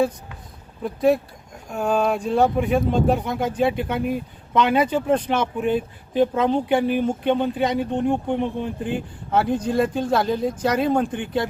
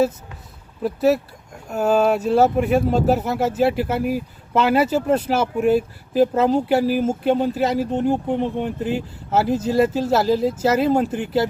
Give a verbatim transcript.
प्रत्येक जिल्हा परिषद मतदारसंघात ज्या ठिकाणी पाण्याचे प्रश्न अपुरे आहेत ते प्रामुख्याने मुख्यमंत्री आणि दोन्ही उपमुख्यमंत्री आणि जिल्ह्यातील झालेले चारही मंत्री कॅबिनेट